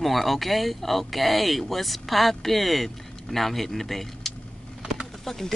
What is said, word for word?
More, okay? Okay, what's poppin'? Now I'm hitting the bay. Motherfucking